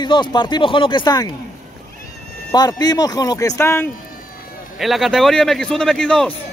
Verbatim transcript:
Dos, partimos con lo que están. Partimos con lo que están en la categoría M X uno, M X dos.